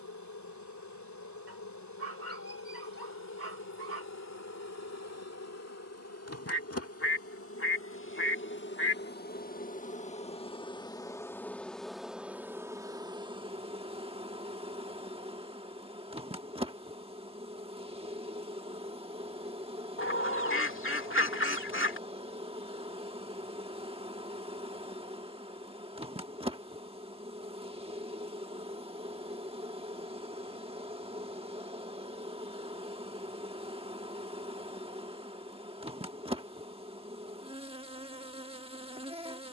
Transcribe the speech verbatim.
(no speech)